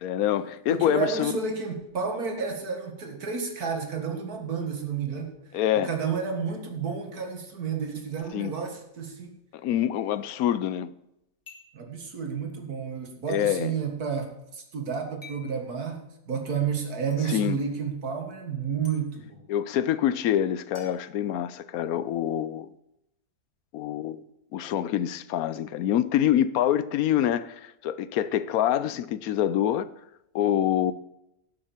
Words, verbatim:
É, não. E o Porque o Emerson Emerson, Lake and Palmer essa, eram tr- três caras, cada um de uma banda, se não me engano. E é, cada um era muito bom em cada instrumento. Eles fizeram um sim, negócio assim um, um absurdo, né? absurdo, muito bom. Eu boto É, assim para estudar, para programar. Boto Emerson, Emerson sim. Lake and Palmer, é muito bom. Eu sempre curti eles, cara. Eu acho bem massa, cara, o, o, o som que eles fazem, cara. E é um trio, e power trio, né? Só- Que é teclado, sintetizador, o